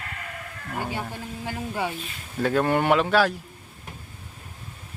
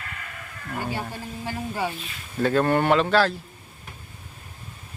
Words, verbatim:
Lagyan ko ng malunggay. Lagyan mo ng malunggay.